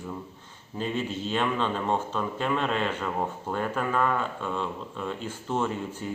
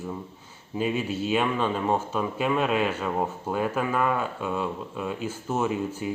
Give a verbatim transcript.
невід'ємна, немов тонке мережево, вплетена в історію цієї